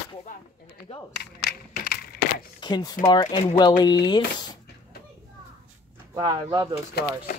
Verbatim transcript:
pull back, and it goes. Nice. Kinsmart and Willys. Wow, I love those cars.